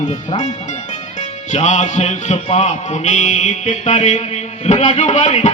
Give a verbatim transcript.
जा से सुपा पुनीत तरे रघुवर